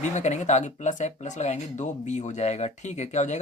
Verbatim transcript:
B में करेंगे तो आगे प्लस है, प्लस लगाएंगे दो बी हो जाएगा। ठीक है, क्या हो जाएगा